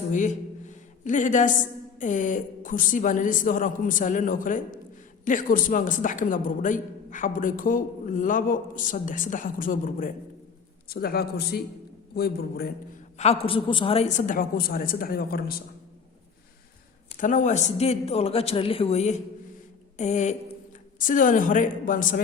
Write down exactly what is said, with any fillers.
ويه لحداس كرسي بانيري سيده هران ku misaalin oo kale lix kursi baan saddex kamid ah burburay waxa buray ko labo saddex saddex kursi way burbureen saddexda kursi way burbureen waxa kursi ku soo haray saddex waa ku soo haray saddexdii waa qornaysa tana waa sideed oo laga jiray lix weeye ee sidoo hore baan